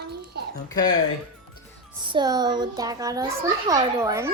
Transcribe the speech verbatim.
Okay. So that got us some hard ones.